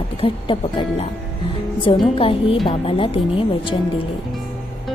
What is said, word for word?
घट्ट पकडला. जणू काही बाबाला तिने वचन दिले.